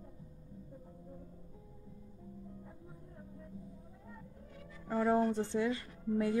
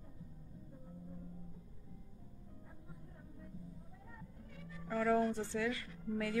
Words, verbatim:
Ahora vamos a hacer medio